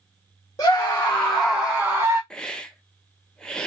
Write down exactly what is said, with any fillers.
(no speech)